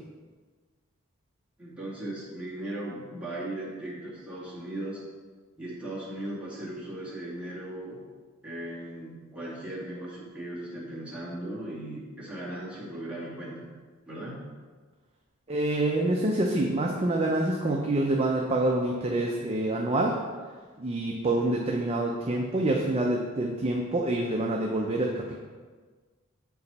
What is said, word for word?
Entonces mi dinero va a ir directo a Estados Unidos y Estados Unidos va a hacer uso de ese dinero en cualquier negocio que ellos estén pensando y esa ganancia volverá a mi cuenta, ¿verdad? Eh, en esencia sí, más que una ganancia es como que ellos le van a pagar un interés eh, anual y por un determinado tiempo y al final de- del tiempo ellos le van a devolver el capital.